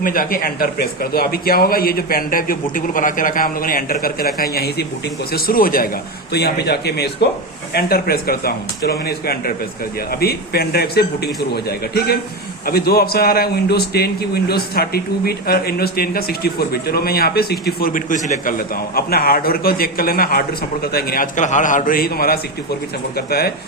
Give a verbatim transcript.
में जाके enter press कर दो। अभी क्या होगा, ये जो पेन ड्राइव जो बूटेबल बना के रखा है हम लोगों ने, एंटर करके रखा है, यहीं से बूटिंग प्रोसेस शुरू हो जाएगा। तो यहाँ पे जाके मैं इसको एंटर प्रेस करता हूँ। चलो मैंने इसको एंटर प्रेस कर दिया, अभी पेन ड्राइव से बूटिंग शुरू हो जाएगा। ठीक है, अभी दो ऑप्शन आ रहा है, विंडोज टेन की विंडोज थर्टी टू बिट और विंडोज टेन का सिक्सटी फोर बिट। चलो मैं यहाँ पे सिक्सटी फोर बिट को सिलेक्ट कर लेता हूँ। अपना हार्डवेयर को चेक कर लेना, हार्डवेयर सपोर्ट करता है कि नहीं। आजकल हार्ड हार्डवेयर ही तुम्हारा सिक्सटी फोर बिट सपोर्ट करता है।